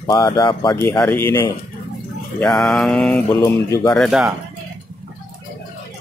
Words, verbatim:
pada pagi hari ini yang belum juga reda.